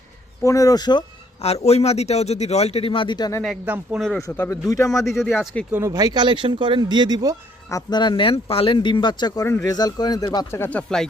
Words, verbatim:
পনেরোশো। আর ওই মাদিটাও যদি রয়্যাল টেডি মাদিটা নেন একদম পনেরোশো। তবে দুইটা মাদি যদি আজকে কোনো ভাই কালেকশন করেন দিয়ে দিব, আপনারা নেন, পালেন, ডিম বাচ্চা করেন, রেজাল্ট করেন, এদের বাচ্চা কাচ্চা ফ্লাই